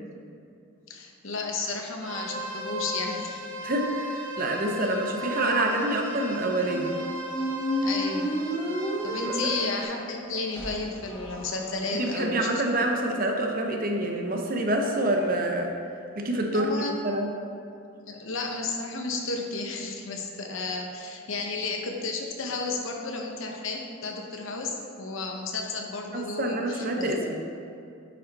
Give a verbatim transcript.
لا الصراحة ما شفتهوش يعني. لا لسه لما تشوفيه حلقة، انا عجبني اكتر من الاولاني. ايوه. طب انتي حابة ايه تاني طيب في انتي المسلسلات او بتحبي عامة بقى المسلسلات؟ مسلسلات وافلام ايه تاني؟ يعني المصري بس ولا ليكي في التركي هو مثلا؟ لا الصراحة مش تركي يعني بس آه يعني اللي كنت شفت هاوس برضو، لو انت عارفاه بتاع دكتور هاوس، هو مسلسل حاسة ان برضو. انا سمعت اسمه.